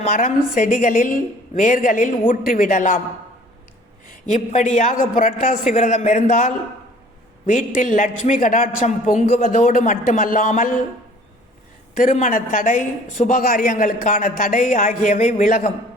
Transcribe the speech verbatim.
மரம் செடிகளில் வேர்களில் ஊற்றிவிடலாம். இப்படியாக புரட்டாசி விரதம் இருந்தால் வீட்டில் லட்சுமி கடாட்சம் பொங்குவதோடு மட்டுமல்லாமல் திருமண தடை, சுபகாரியங்களுக்கான தடை ஆகியவை விலகும்.